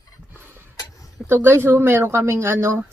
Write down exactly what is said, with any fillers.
Ito guys, oh, meron kaming ano,